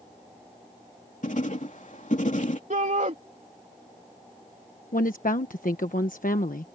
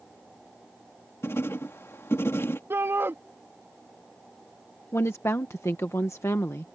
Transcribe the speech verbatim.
One is bound to think of one's family.